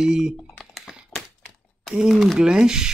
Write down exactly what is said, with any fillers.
English